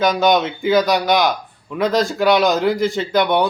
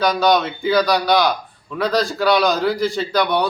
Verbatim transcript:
వ్యక్తిగతంగా ఉన్నత శిఖరాలు అధిరోహించే శక్తి భగవంతుడు